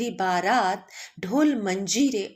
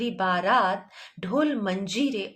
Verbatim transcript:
बारात ढोल मंजीरे